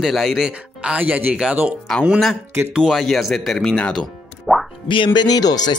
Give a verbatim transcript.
del aire haya llegado a una que tú hayas determinado. Bienvenidos.